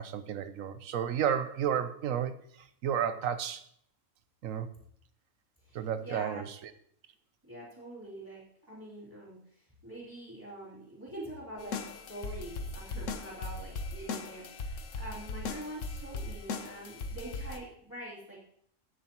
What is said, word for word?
something like you. So you're you're you know you're attached, you know, to that kind Yeah, of sweet. yeah, totally. Like, I mean, um, maybe um, we can talk about like stories about like eating it. Um, my grandma told me um, they try rice like